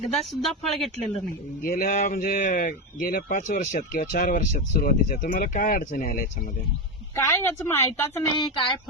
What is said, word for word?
एकदा सुद्धा फळ घेतलेलं नाही. गेल्या म्हणजे गेल्या पाच वर्षात किंवा चार वर्षात सुरुवातीच्या तुम्हाला काय अडचणी आल्या याच्यामध्ये? काय याच माहितच नाही काय